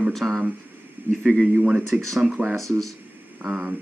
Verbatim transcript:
summertime, you figure you want to take some classes. Um,